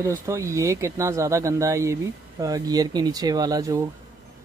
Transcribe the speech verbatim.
दोस्तों ये कितना ज़्यादा गंदा है, ये भी गियर के नीचे वाला जो